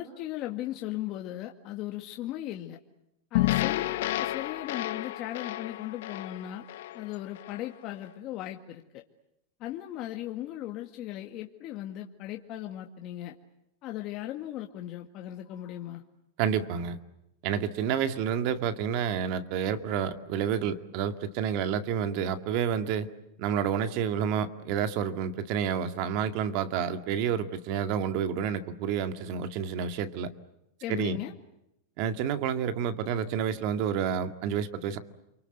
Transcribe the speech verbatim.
நிகழ்ச்சிகள் அப்படின்னு சொல்லும்போது, அது ஒரு சுமை இல்ல. அத சரியான சரியா நம்ம வந்து சேனல் பண்ணி கொண்டு போனோம்னா, அது ஒரு படைப்பாகறதுக்கு வாய்ப்பு இருக்கு. அந்த மாதிரி உங்கள் உணர்ச்சிகளை எப்படி வந்து படைப்பாக மாத்துனீங்க? அதோடைய அனுபவங்கள கொஞ்சம் பகிர்ந்துக்க முடியுமா? கண்டிப்பாங்க. எனக்கு சின்ன வயசுலருந்தே பார்த்தீங்கன்னா, எனக்கு ஏற்படுற விளைவுகள், அதாவது பிரச்சனைகள் எல்லாத்தையும் வந்து அப்பவே வந்து நம்மளோட உணர்ச்சி மூலமா ஏதாச்சும் ஒரு பிரச்சனைய சமாளிக்கலான்னு பார்த்தா, அது பெரிய ஒரு பிரச்சனையா தான் கொண்டு போய் விடும்னு எனக்கு புரிய ஆரம்பிச்சுருச்சுங்க. ஒரு சின்ன சின்ன விஷயத்துல. சரி, எப்படிங்க? அ சின்ன குழந்தையா இருக்கும்போது பார்த்தீங்கன்னா, அந்த சின்ன வயசுல வந்து ஒரு ஐந்து வயசு, பத்து வயசு